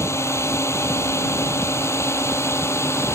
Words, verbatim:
(no speech)